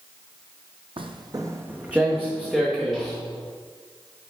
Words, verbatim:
Jenks staircase.